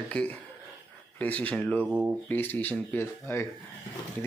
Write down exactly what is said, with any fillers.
play station logo, play station, P S five ఇది